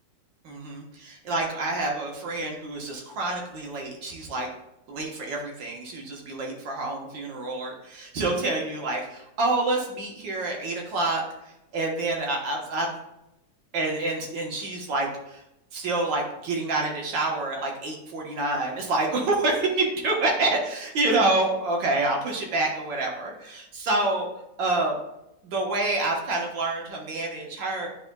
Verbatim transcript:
Mhm. Like, I have a friend who is just chronically late. She's, like, late for everything. She would just be late for her own funeral, or she'll tell you, like, "Oh, let's meet here at eight o'clock," and then I I've I've and and and she's, like, still, like, getting out of the shower at, like, eight forty-nine. It's like, "What are you doing?" You know? "Okay, I'll push it back," or whatever. So, uh, the way I've kind of learned to manage her